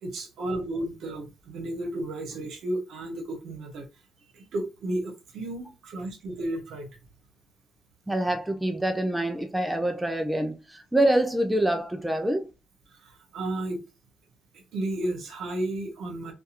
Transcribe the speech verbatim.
It's all about the vinegar to rice ratio and the cooking method. It took me a few tries to get it right. I'll have to keep that in mind if I ever try again. Where else would you love to travel? Uh, Italy is high on my